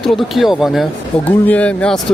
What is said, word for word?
do Kijowa, nie? Ogólnie miasto